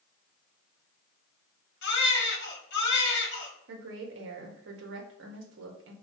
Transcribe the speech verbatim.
Her grave air, her direct earnest look